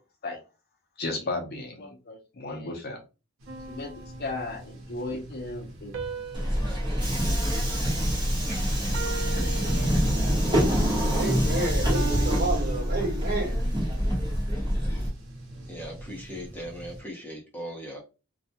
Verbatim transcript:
Like just by being one person. one And with Him. she met this guy, enjoyed him, and Yeah, I appreciate that, man. I appreciate all y'all.